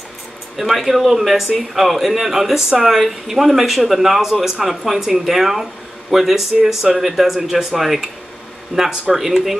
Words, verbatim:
It might get a little messy. Oh, and then on this side, you want to make sure the nozzle is kind of pointing down where this is so that it doesn't just like not squirt anything.